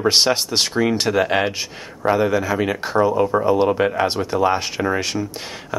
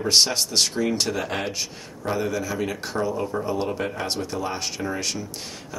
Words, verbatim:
recess the screen to the edge rather than having it curl over a little bit as with the last generation. Uh,